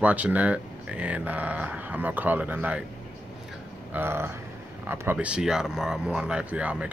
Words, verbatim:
watching that, and uh, I'm gonna call it a night. Uh, I'll probably see y'all tomorrow. More than likely, I'll make